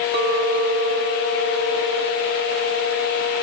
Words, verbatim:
(no speech)